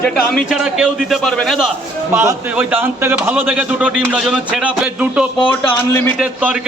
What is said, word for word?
যেটা আমি ছাড়া কেউ দিতে পারবে না। ওই দান থেকে ভালো দেখে দুটো ডিম না, যেন ছেঁড়া দুটো পট আনলিমিটেড তরকারি।